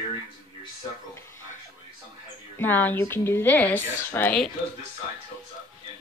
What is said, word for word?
Now you can do this, right?